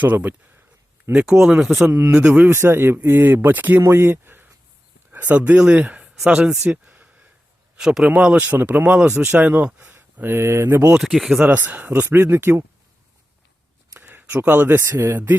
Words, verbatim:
що робить? Ніколи ніхто не дивився, і, і батьки мої садили саджанці, що приймалось, що не приймалось, звичайно. Не було таких, як зараз, розплідників. Шукали десь дичі.